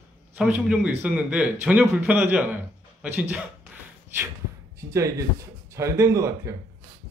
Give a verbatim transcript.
삼십 분 정도 있었는데 전혀 불편하지 않아요. 아 진짜 진짜 이게 잘 된 것 같아요.